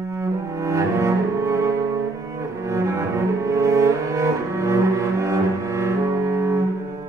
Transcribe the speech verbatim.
(no speech)